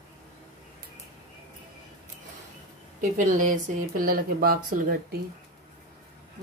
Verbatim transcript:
టిఫిన్లు వేసి పిల్లలకి బాక్సులు కట్టి